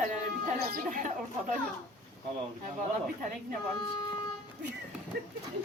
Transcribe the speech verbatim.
Yani bir tanesi de ortada yok. Allah Allah. Bir tane yine varmış.